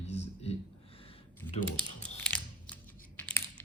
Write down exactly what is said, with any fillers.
et de ressources.